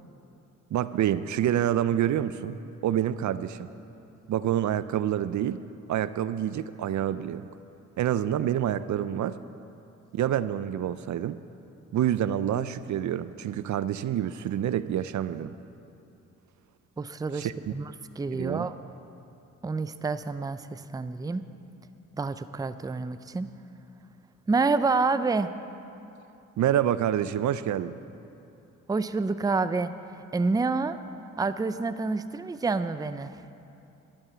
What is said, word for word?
Bak beyim, şu gelen adamı görüyor musun? O benim kardeşim. Bak onun ayakkabıları değil, ayakkabı giyecek ayağı bile yok. En azından benim ayaklarım var. Ya ben de onun gibi olsaydım? Bu yüzden Allah'a şükrediyorum. Çünkü kardeşim gibi sürünerek yaşamıyorum. O sırada Şey, Yunus giriyor. Onu istersen ben seslendireyim. Daha çok karakter oynamak için. Merhaba abi. Merhaba kardeşim, hoş geldin. Hoş bulduk abi. E ne o? Arkadaşına tanıştırmayacak mı beni?